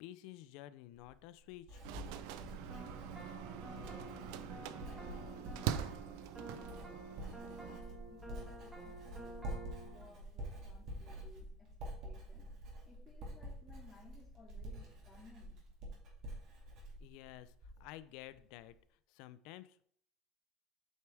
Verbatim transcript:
Peace is journey, not a switch. Work, responsibilities, expectations. It feels like my mind is always running. Yes, I get that. Sometimes